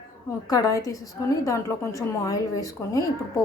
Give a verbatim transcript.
కడాయి తీసేసుకొని దాంట్లో కొంచెం ఆయిల్ వేసుకొని ఇప్పుడు